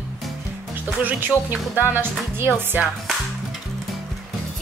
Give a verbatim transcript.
чтобы жучок никуда наш не делся.